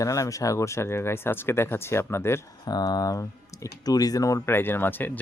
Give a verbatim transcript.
channel আমি সাগর সারিয়া guys আজকে দেখাচ্ছি আপনাদের একটু রিজনেবল প্রাইজের মাঝে